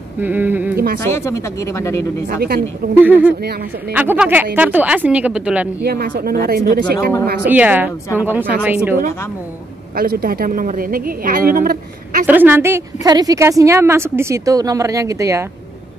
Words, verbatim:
Hmm, saya aja minta kiriman dari Indonesia. Tapi kan masuk nih, masuk nih. Aku pakai kartu as ini kebetulan. Iya, masuk nomor Indonesia kan masuk. Iya, Hongkong sama Indo. Kalau sudah ada nomor ini, ya hmm. nomor as. Terus nanti verifikasinya masuk di situ nomornya gitu ya.